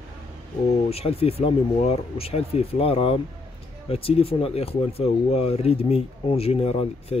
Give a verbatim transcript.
وشحال فيه في لا ميموار وشحال فيه في لا رام. التليفون الاخوان فهو ريدمي اون جينيرال